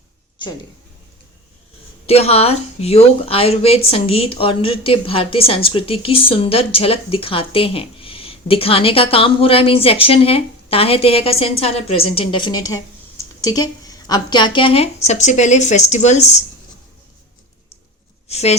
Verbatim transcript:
चलिए, त्योहार, योग, आयुर्वेद, संगीत और नृत्य भारतीय संस्कृति की सुंदर झलक दिखाते हैं। दिखाने का काम हो रहा है मीन्स एक्शन है। ताहे तेहे का सेंस आ रहा है, प्रेजेंट इंडेफिनिट है। ठीक है, अब क्या क्या है? सबसे पहले फेस्टिवल्स,